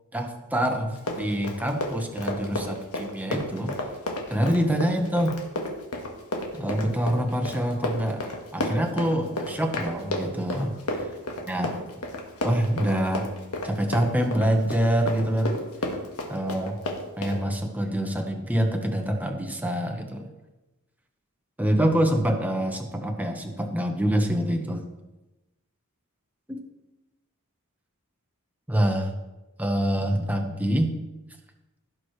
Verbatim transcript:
daftar di kampus dengan jurusan kimia itu, ternyata ditanyain tuh kalau bertelur parsial atau enggak. Akhirnya aku shock dong gitu ya, wah udah capek-capek belajar gitu kan, uh, pengen masuk ke jurusan impian tapi ternyata nggak bisa gitu. Waktu itu aku sempat uh, sempat apa ya sempat down juga sih waktu itu. Nah uh, tapi